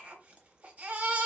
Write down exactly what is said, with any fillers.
(no speech)